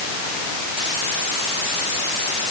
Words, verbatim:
(no speech)